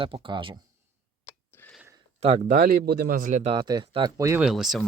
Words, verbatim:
покажу. Так, далі будемо розглядати. Так, появилося в